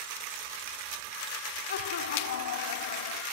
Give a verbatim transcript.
(no speech)